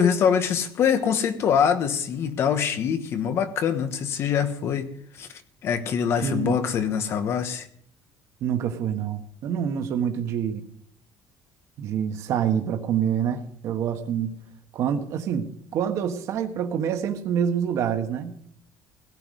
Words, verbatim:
O restaurante é super conceituado, assim, e tal, chique, mó bacana, não sei se você já foi. É aquele Life Hum, Box ali na Savassi. nunca fui, não. Eu não, não sou muito de, de sair para comer, né? Eu gosto, quando, assim, quando eu saio para comer é sempre nos mesmos lugares, né?